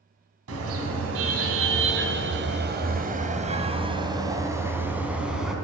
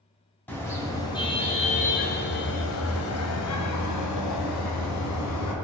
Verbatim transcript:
(no speech)